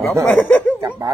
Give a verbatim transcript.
Cặp ba